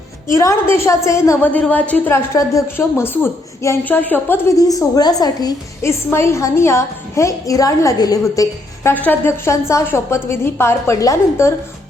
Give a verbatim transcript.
Iran देशाचे नवनिर्वाचित राष्ट्राध्यक्ष मसूद यांच्या शपथविधी सोहळ्यासाठी इस्माईल हानिया हे इराणला गेले होते. राष्ट्राध्यक्षांचा शपथविधी पार पडल्यानंतर